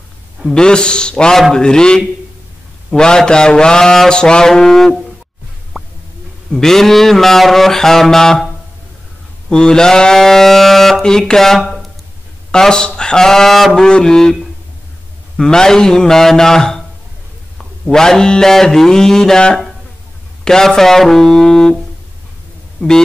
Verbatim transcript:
بالصبر وتواصوا بالمرحمة أولئك أصحاب الميمنة والذين كفروا